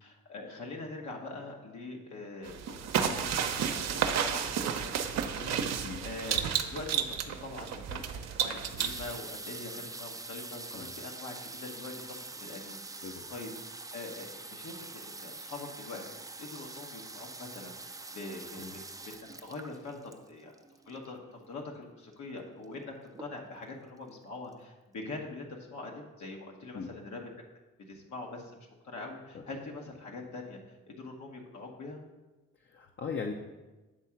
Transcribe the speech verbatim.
آآ خلّينا نرجع بقى ل آآ آآ دلوقتي هو التصوير طبعًا وكان في الأنواع القديمة وقد إيه هي كانت بقى مختلفة، وكمان في أنواع جديدة دلوقتي ضافت للقديم. بالضبط. طيب آآ أنت شايف إن أصحابك دلوقتي قدروا إنهم يقنعوك مثلًا ب ب ب بإنك تغيّر فعلًا تف يعني تفضيلات تفضيلاتك الموسيقية وإنك تقتنع بحاجات من اللي هُم بيسمعوها بجانب اللي أنت بتسمعه قديم؟ زي ما قُلت لي إمم. مثلًا الراب إنك بت بتسمعه بس مش مقتنع أوي، هل في مثلًا حاجات تانية قدروا إنهم يقنعوك بيها؟ آه، يعني